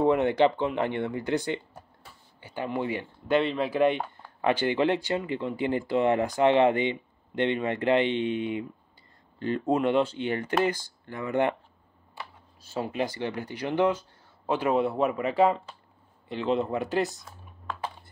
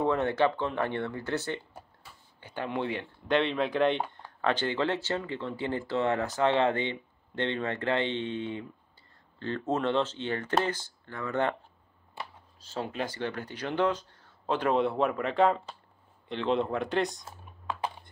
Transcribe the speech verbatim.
bueno de Capcom, año dos mil trece. Está muy bien. Devil May Cry H D Collection, que contiene toda la saga de Devil May Cry uno, dos y el tres. La verdad, son clásicos de PlayStation dos. Otro God of War por acá, el God of War tres.